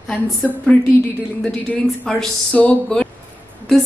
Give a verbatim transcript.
and it's a pretty detailing. The detailings are so good. This